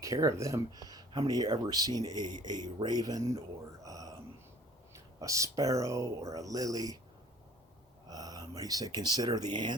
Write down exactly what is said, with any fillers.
care of them. How many have ever seen a, a raven or um, a sparrow or a lily? Um, he said, consider the ants.